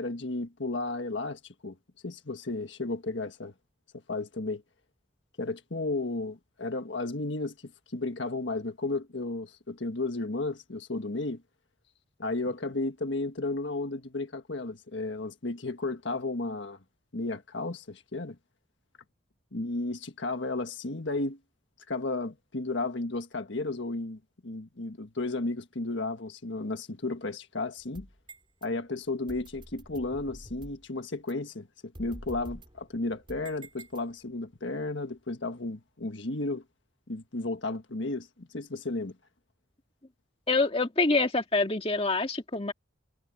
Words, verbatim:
era de pular elástico. Não sei se você chegou a pegar essa, essa fase também. Que era tipo. Era as meninas que, que brincavam mais, mas como eu, eu, eu tenho duas irmãs, eu sou do meio, aí eu acabei também entrando na onda de brincar com elas. É, elas meio que recortavam uma meia calça, acho que era, e esticava ela assim, daí ficava, pendurava em duas cadeiras, ou em, em, em dois amigos penduravam assim no, na cintura para esticar assim. Aí a pessoa do meio tinha que ir pulando assim, e tinha uma sequência. Você primeiro pulava a primeira perna, depois pulava a segunda perna, depois dava um, um giro e, e voltava pro meio. Não sei se você lembra. Eu, eu peguei essa febre de elástico, mas